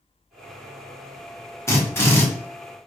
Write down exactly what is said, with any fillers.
(no speech)